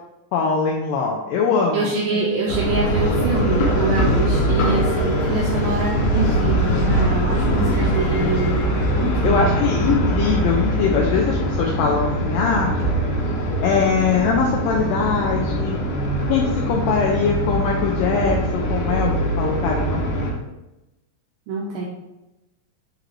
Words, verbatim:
Fallen Law, eu Eu amo. cheguei eu cheguei a ver o filme, o Elvis, e assim, trilha sonora incrível, cara, as músicas dele Eu acho que incrível, incrível. Às vezes as pessoas falam assim: "Ah, eh, na nossa atualidade, quem se compararia com o Michael Jackson, com o Elvis?" Eu falo: "Cara, não tem". Não tem.